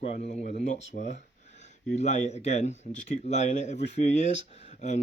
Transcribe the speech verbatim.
growing along where the knots were, you lay it again and just keep laying it every few years, and